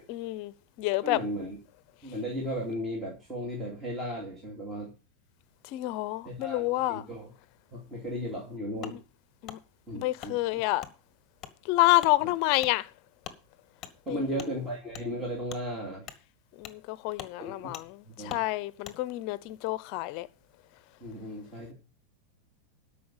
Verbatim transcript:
อืมเยอะแบบเหมือนเหมือนเหมือนได้ยินว่าแบบมันมีแบบช่วงที่แบบให้ล่าเลยใช่ไหมแบบว่าจริงเหรอให้ล่าไม่รู้ว่าสิงโตอ๋อไม่เคยได้ยินหรอกอยู่นู่นอืมไม่เคอืมยอ่ะล่าท้องทำไมอ่ะเพราะมันเยอะไม่รู้เกินไปไงมันก็เลยต้องล่าอืมก็คงอย่างนั้นละมั้งใช่มันก็มีเนื้อจิงโจ้ขายแหละอืมอืมใช่